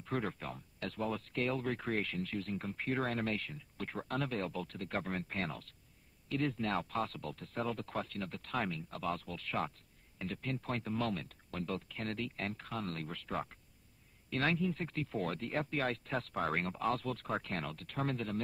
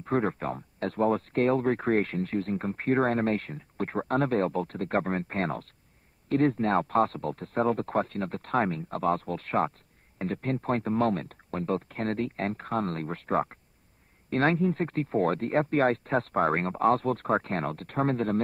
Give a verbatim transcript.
Magruder film, as well as scaled recreations using computer animation, which were unavailable to the government panels. It is now possible to settle the question of the timing of Oswald's shots and to pinpoint the moment when both Kennedy and Connally were struck. In nineteen sixty-four, the F B I's test firing of Oswald's Carcano determined that a